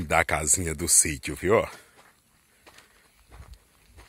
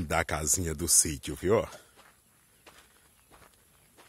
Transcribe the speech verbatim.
Da casinha do sítio, viu?